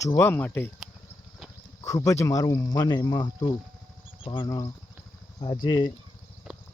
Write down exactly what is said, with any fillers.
જોવા માટે ખૂબ જ મારું મન એમાં હતું, પણ આજે